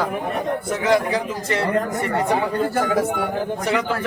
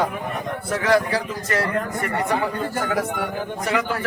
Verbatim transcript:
सगळे अधिकार तुमचे, शेतीचं पण तुमच्याकडे असतं, सगळं तुमच्या